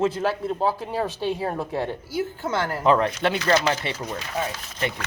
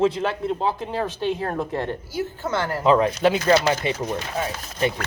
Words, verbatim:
Would you like me to walk in there or stay here and look at it? You can come on in. All right. Let me grab my paperwork. All right. Thank you.